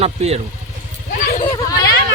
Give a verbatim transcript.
Na peru.